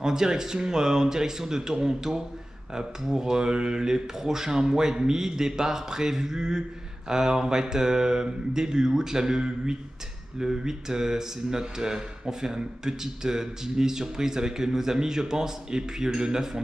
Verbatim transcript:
en direction, euh, en direction de Toronto euh, pour euh, les prochains mois et demi. Départ prévu, euh, on va être euh, début août, là, le huit. Le huit, euh, c'est notre, euh, on fait un petit euh, dîner surprise avec nos amis, je pense. Et puis le neuf, on